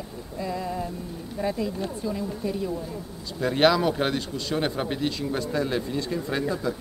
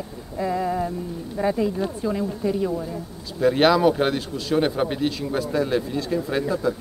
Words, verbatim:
ehm, rateizzazione ulteriore. Speriamo che la discussione fra P D e cinque Stelle finisca in fretta, perché